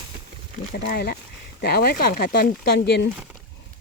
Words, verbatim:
นี่ก็ได้ละแต่เอาไว้ก่อนค่ะตอนตอนเย็น